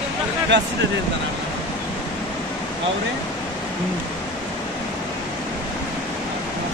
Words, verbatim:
Kasih dari tanah. Kau ni?